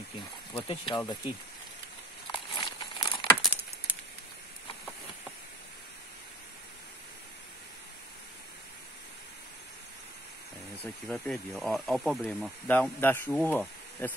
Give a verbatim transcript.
Enfim, vou até tirá-lo daqui. Essa aqui vai perder, ó, ó o problema. Da, da chuva, essa